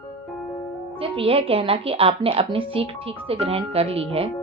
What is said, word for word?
सिर्फ यह कहना कि आपने अपनी सीख ठीक से ग्रहण कर ली है